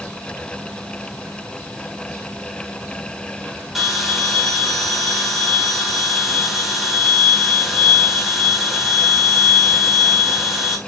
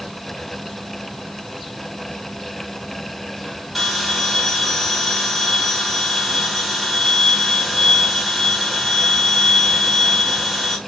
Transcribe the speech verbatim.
(no speech)